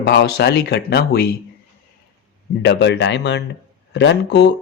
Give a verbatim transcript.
भावशाली घटना हुई। Double diamond run को